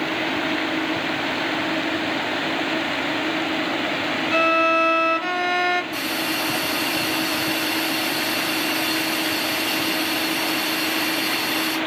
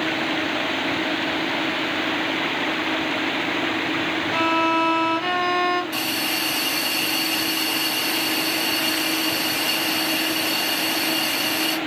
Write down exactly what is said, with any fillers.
(no speech)